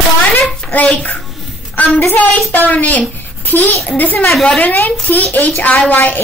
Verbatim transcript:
fun, like, um, this is how I spell her name. T, this is my brother's name, T H I Y A.